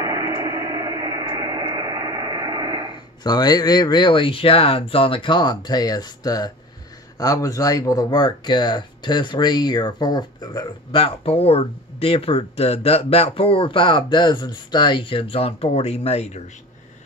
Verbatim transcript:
So it, it really shines on a contest. Uh, I was able to work uh, two, three, or four, about four different, uh, about four or five dozen stations on forty meters.